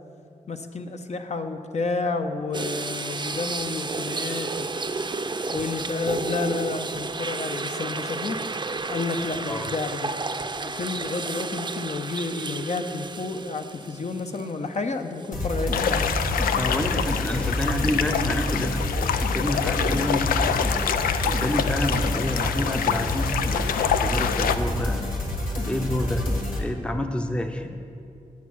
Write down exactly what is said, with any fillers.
ماسكين أسلحة وبتاع وبيبانوا الأولياء والشباب. لا لا لا عشان نتفرج على بس لما شافوه قال لك لا بتاع فيلم لغاية دلوقتي ممكن لو جي لو رجعت من فوق على التلفزيون مثلا ولا حاجة أنت ممكن تتفرج عليه. هو أنت فعلا عايزين بقى أنا كده فيلم بتاع فيلم فيلم فعلا محمود عبد العزيز. إيه الدور ده؟ إيه أنت عملته إزاي؟